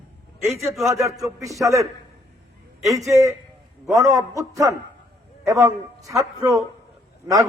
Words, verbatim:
এই যে দু হাজার চব্বিশ সালের এই যে গণ অভ্যুত্থান এবং ছাত্র